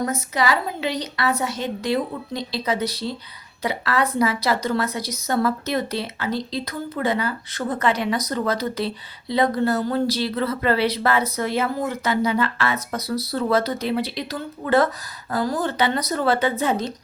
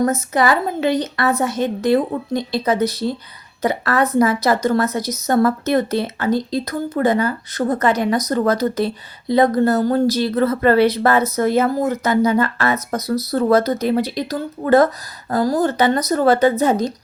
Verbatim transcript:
नमस्कार मंडळी, आज आहे देव उठणे एकादशी. तर आज ना चातुर्मासाची समाप्ती होते आणि इथून पुढं ना शुभ कार्यांना सुरुवात होते. लग्न, मुंजी, गृहप्रवेश, बारसं या मुहूर्तांना ना आजपासून सुरुवात होते. म्हणजे इथून पुढं मुहूर्तांना सुरुवातच झाली.